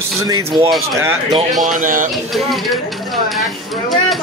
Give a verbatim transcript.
This needs washed. Don't mind that.